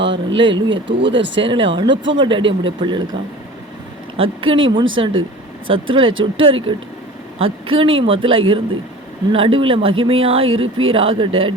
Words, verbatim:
அல்லேலூயா. தூதர் சேனைகளை அனுப்புங்க டேடி நம்முடைய பிள்ளைகளுக்காக. அக்கினி முன்சண்டு சத்துருளை சுட்டரிக்கட்டும். அக்கினி முதலாக இருந்து நடுவில் மகிமையாக இருப்பீராக டேடி.